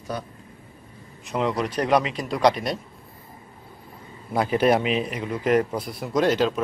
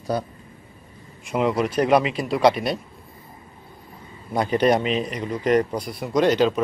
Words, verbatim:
সংগ্রহ করেছি। এগুলো আমি কিন্তু কাটি নাই, না কেটে আমি এগুলোকে প্রসেসিং করে এটার উপরে